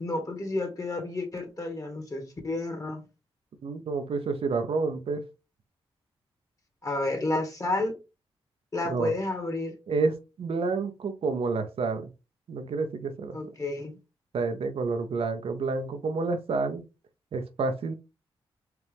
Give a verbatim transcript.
No, porque si ya queda abierta, ya no se cierra. No, pues eso si la rompes. A ver, la sal la no, puedes abrir. Es blanco como la sal. No quiere decir que sea la Ok. sal. O sea, es de color blanco. Es blanco como la sal. Es fácil